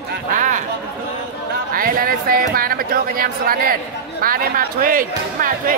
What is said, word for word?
ba ai là xe mà nó mới cho cái nhám sờ lên ba đây mà thuê mà thuê